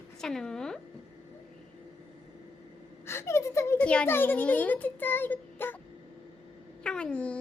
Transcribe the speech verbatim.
샤누. 이거 진짜 이거 진짜 이거 이거 이거 진짜 이거 진짜. 향원이.